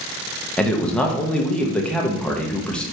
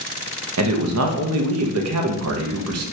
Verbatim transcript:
And it was not only we of the cabin party who perceived